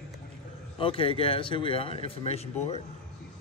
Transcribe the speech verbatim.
Okay guys, here we are, information board.